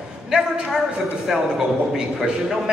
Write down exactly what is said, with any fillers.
Never tires of the sound of a whoopee cushion, no matter